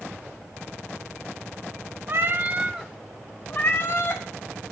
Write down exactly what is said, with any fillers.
(no speech)